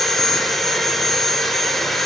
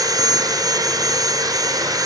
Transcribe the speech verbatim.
(no speech)